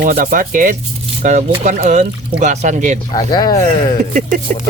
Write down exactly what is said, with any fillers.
Mau dapat, Kid? Kalau bukan eun, pugasan, Kid. Agak.